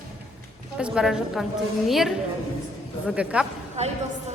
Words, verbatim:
Біз бара жатқан турнир вэ гэ кап.